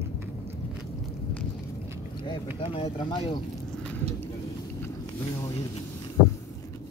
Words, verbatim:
Eh, pescame detrás, Mario. Voy a oír.